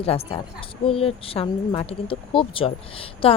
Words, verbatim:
রাস্তা, স্কুলের সামনের মাঠে কিন্তু খুব জল। তো